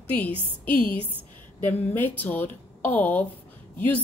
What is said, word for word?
this is the method of using